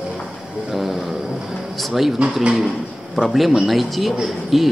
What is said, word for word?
э, свои внутренние проблемы найти и